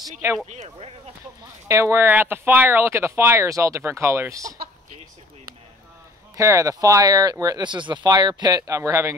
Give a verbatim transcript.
Speaking and, of beer, where did I put mine? And we're at the fire. Look at the fires, all different colors. Basically, man. Here, the fire. We're, this is the fire pit. Um, we're having